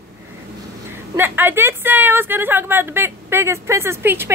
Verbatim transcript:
Now, I did say I was going to talk about the big, biggest Princess Peach